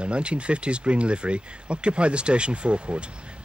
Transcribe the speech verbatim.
The nineteen fifties green livery occupied the station forecourt.